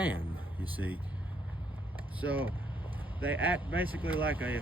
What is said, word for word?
am, you see. So they act basically like a